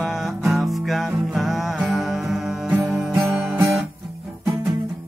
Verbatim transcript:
maafkanlah.